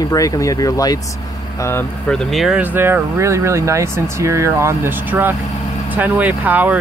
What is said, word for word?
brake, and then you have your lights um, for the mirrors there. Really, really nice interior on this truck. ten way power